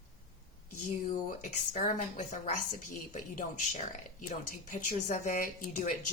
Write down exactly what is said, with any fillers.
you experiment with a recipe, but you don't share it. You don't take pictures of it. You do it